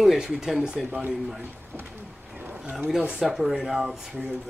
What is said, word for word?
English, we tend to say body and mind. Uh, we don't separate out three of them.